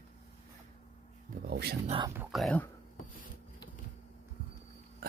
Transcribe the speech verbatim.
누가 오셨나 볼까요?